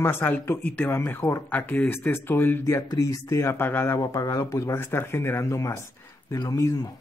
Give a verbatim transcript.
más alto y te va mejor a que estés todo el día triste, apagada o apagado, pues vas a estar generando más de lo mismo.